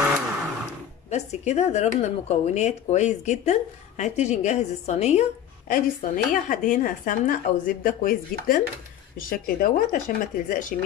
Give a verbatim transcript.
بس كده ضربنا المكونات كويس جدا. هنبتدي نجهز الصينيه. ادي الصينيه هدهنها سمنه او زبده كويس جدا بالشكل دوت عشان ما تلزقش